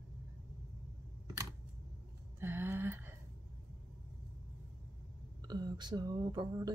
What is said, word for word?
That looks so pretty.